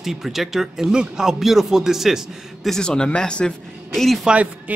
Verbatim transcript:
D projector, and look how beautiful this is. This is on a massive eighty-five inch